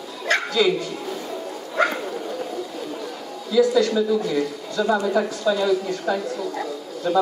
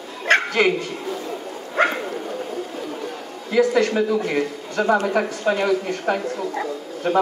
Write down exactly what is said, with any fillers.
Dzięki. Jesteśmy dumni, że mamy tak wspaniałych mieszkańców, że mamy